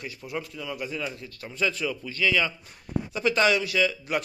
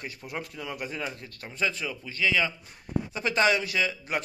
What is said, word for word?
jakieś porządki na magazynach, jakieś tam rzeczy, opóźnienia. Zapytałem się, dlaczego.